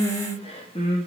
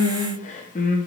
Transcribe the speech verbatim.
Mm-hmm.